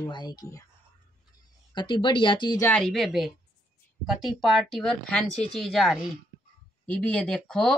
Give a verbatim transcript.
आएगी। कति बढ़िया चीज आ रही बेबे, कति पार्टी वेयर फैंसी चीज आ रही। ये भी ये देखो